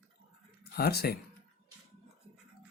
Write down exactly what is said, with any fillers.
Arce.